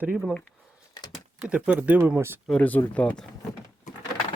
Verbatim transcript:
потрібно. І тепер дивимось результат.